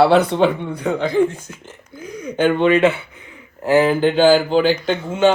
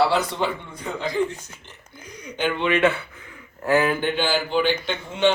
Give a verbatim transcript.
আবার super glue দিয়ে লাগাই দিছি এর বডিটা, এন্ড এটা এরপর একটা গুণা